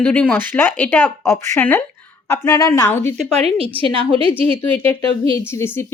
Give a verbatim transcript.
তন্দুরি মশলা, এটা অপশনাল, আপনারা নাও দিতে পারেন ইচ্ছে না হলে, যেহেতু এটা একটা ভেজ রেসিপি।